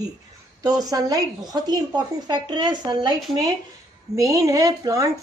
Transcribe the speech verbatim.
तो सनलाइट बहुत ही important factor है। सनलाइट में मेन है प्लांट